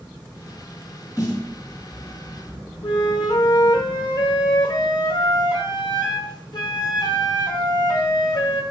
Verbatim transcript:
(no speech)